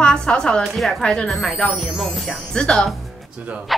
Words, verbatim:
花少少的几百块就能买到你的梦想，值得，值得。